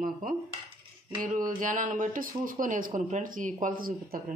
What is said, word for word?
మాకు మీరు జనాన్ని బట్టి చూసుకొని వేసుకోండి ఫ్రెండ్స్. ఈ కొలత చూపిస్తా ఫ్రెండ్స్.